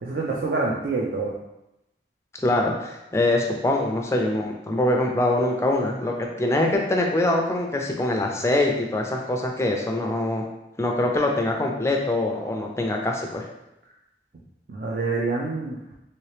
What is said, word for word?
Eso te da su garantía y todo. Claro, eh, supongo, no sé, yo no- tampoco he comprado nunca una. Lo que tienes es que tener cuidado con que si con el aceite y todas esas cosas que eso no, no creo que lo tenga completo o, o no tenga casi, pues. No deberían.